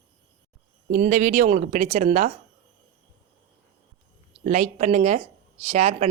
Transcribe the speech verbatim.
இந்த வீடியோ உங்களுக்கு பிடிச்சிருந்தா லைக் பண்ணுங்கள், ஷேர் பண்ணுங்கள்.